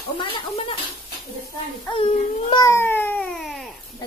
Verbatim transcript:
Oma na, oma na. Oma.